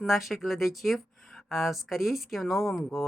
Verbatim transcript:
наших глядачів з корейським Новим годом.